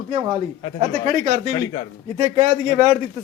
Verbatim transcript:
ਖਾ ਲਈ ਇੱਥੇ ਖੜੀ ਕਰ ਦੇਣੀ ਜਿੱਥੇ ਕਹਿ ਦਈਏ ਵੈਟ ਦੀ